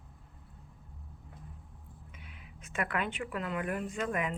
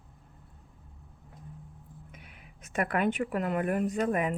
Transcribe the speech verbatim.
В стаканчику намалюємо зелений.